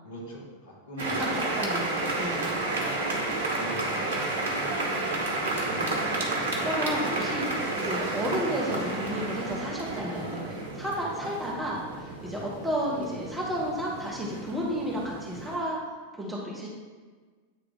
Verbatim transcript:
그렇죠. 가끔은 그러면 혹시 이제 어른 돼서 독립을 해서 사셨잖아요. 사다, 살다가 이제 어떤 이제 사정상 다시 이제 부모님이랑 같이 살아본 적도 있으